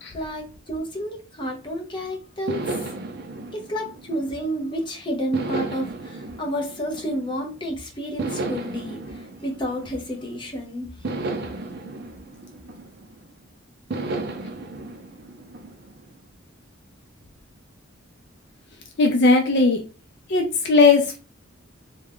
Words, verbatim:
Like choosing a cartoon characters is like choosing which hidden part of ourselves we want to experience fully without hesitation. Exactly. It's less